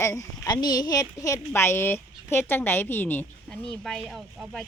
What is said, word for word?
อันนี้เฮ็ดเฮ็ดใบเฮ็ดจังไดพี่นี่อันนี้ใบเอาเอาใบ